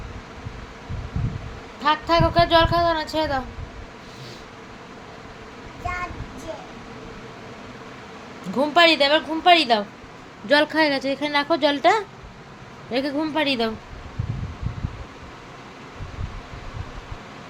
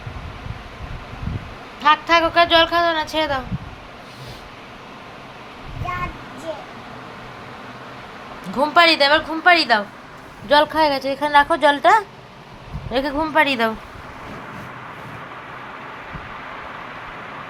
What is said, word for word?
থাক থাক, ওকে জল খাওয়া না, ছেড়ে দাও। ঘুম পাড়িয়ে দাও, এবার ঘুম পাড়িয়ে দাও। জল খায় গেছে, এখানে রাখো জলটা, রেখে ঘুম পাড়িয়ে দাও।